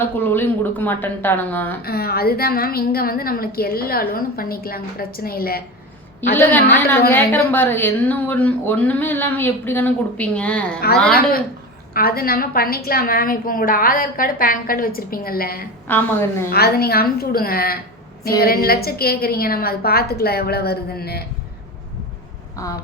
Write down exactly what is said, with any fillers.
குழுவிலையும் கொடுக்க மாட்டேன்ட்டானுங்க. அதுதான் மேம், இங்க வந்து நம்மளுக்கு எல்லா லோனும் பண்ணிக்கலாங்க, பிரச்சனை இல்லை. இல்ல நான் கேக்குறேன் பாரு, என்ன ஒண்ணுமே இல்லாம எப்படி கண்ணு கொடுப்பீங்க? அது நம்ம பண்ணிக்கலாம் மேம். இப்போ உங்களோட ஆதார் கார்டு பேன் கார்டு வச்சிருப்பீங்கல்ல, ஆமா கண்ணு, அது நீங்க அனுப்பிச்சு விடுங்க. நீங்க ரெண்டு லட்சம் கேக்குறீங்க, நம்ம அது பாத்துக்கலாம் எவ்வளவு வருதுன்னு.